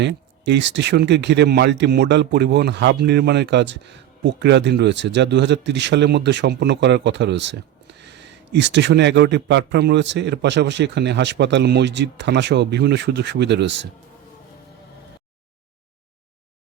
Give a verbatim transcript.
এই স্টেশনকে ঘিরে multi modal পরিবহন হাব নির্মাণের কাজ প্রক্রিয়াধীন রয়েছে, যা দুই হাজার তিরিশ সালের মধ্যে সম্পন্ন করার কথা রয়েছে। স্টেশনে এগারোটি প্ল্যাটফর্ম রয়েছে। এর পাশাপাশি এখানে হাসপাতাল, মসজিদ, থানাসহ বিভিন্ন সুযোগ সুবিধা রয়েছে।